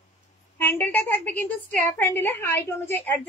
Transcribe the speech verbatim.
হ্যান্ডেলটা থাকবে কিন্তু স্ট্র্যাপ হ্যান্ডেলে হাইট অনুযায়ী